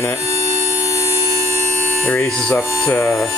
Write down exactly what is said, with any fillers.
It raises up to